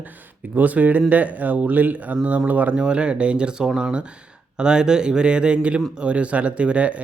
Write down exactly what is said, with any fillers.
Big boss വീടിൻ്റെ ഉള്ളിൽ അന്ന് നമ്മൾ പറഞ്ഞ പോലെ ഡേഞ്ചർ സോണാണ്. അതായത് ഇവരേതെങ്കിലും ഒരു സ്ഥലത്ത് ഇവരെ